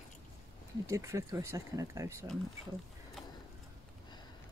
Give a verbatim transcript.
It did flicker a second ago, so I'm not sure.